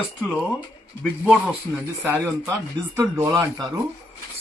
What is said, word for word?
Next లో big border వస్తుందండి. శారీ అంతా డిజిటల్ డోలా అంటారు.